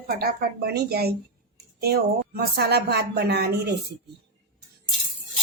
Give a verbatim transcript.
ફટાફટ બની જાય તેવો મસાલા ભાત બનાવવાની રેસીપી।